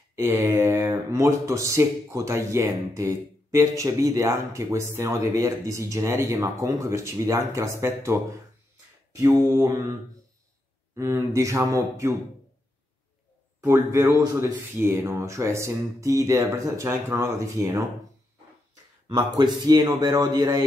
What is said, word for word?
è molto secco, tagliente. Percepite anche queste note verdi, sì, generiche, ma comunque percepite anche l'aspetto più, diciamo, più polveroso del fieno, cioè sentite, c'è anche una nota di fieno, ma quel fieno però direi